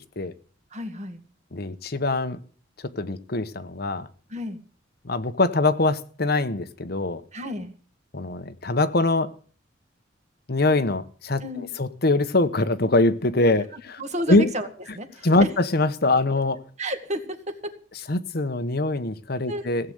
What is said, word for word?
きて。はいはい。で、一番ちょっとびっくりしたのが、はい。ま、僕はタバコは吸ってないんですけど、はい。このね、タバコの匂いのシャツにうん。そっと寄り添うからとか言ってて、もう想像え、できちゃうわけですね。しましたしました。あのシャツの匂いに惹かれて